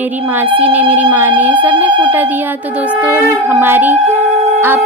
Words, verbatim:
मेरी मासी ने, मेरी माँ ने, सब ने फोटा दिया। तो दोस्तों हमारी आप